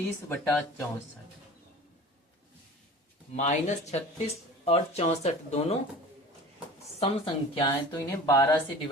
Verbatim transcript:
तीस बटा चौसठ माइनस छत्तीस और चौसठ दोनों सम संख्याएं, तो इन्हें बारह से डिवाइड